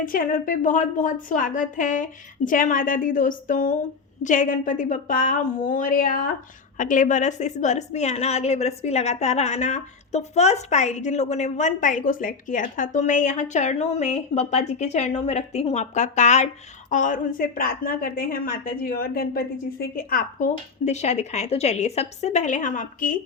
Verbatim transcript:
Channel पे बहुत बहुत स्वागत है। जय माता दी दोस्तों, जय गणपति बप्पा मोरया। अगले बरस, इस बरस भी आना, अगले बरस भी लगातार आना। तो फर्स्ट पाइल, जिन लोगों ने वन पाइल को सिलेक्ट किया था, तो मैं यहाँ चरणों में, बप्पा जी के चरणों में रखती हूँ आपका कार्ड और उनसे प्रार्थना करते हैं माता जी और गणपति जी से कि आपको दिशा दिखाएं। तो चलिए, सबसे पहले हम आपकी